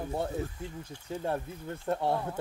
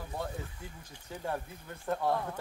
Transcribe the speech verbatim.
ما استی گوشه چه در بیز مثل آه